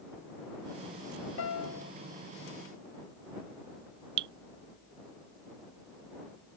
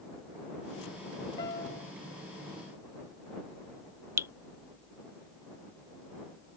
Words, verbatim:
(no speech)